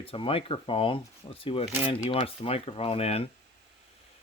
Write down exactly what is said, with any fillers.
It's a microphone. Let's see what hand he wants the microphone in.